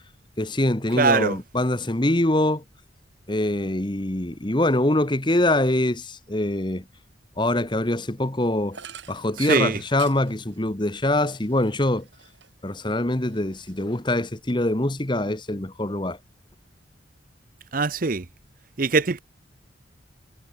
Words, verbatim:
que siguen teniendo Claro. bandas en vivo. eh, y, y bueno, uno que queda es, eh, ahora que abrió hace poco, Bajo Tierra se Sí. llama, que es un club de jazz. Y bueno, yo personalmente, te- si te gusta ese estilo de música, es el mejor lugar. Ah, sí. ¿Y qué tipo